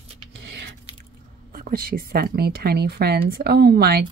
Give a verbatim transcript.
Look what she sent me, tiny friends. Oh my